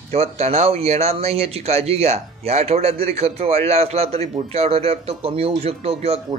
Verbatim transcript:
तेव्हा तणाव येणार नाही याची काळजी घ्या. या आठवड्यात जरी खर्च वाढला असला तरी पुढच्या आठवड्यात तो कमी होऊ शकतो किंवा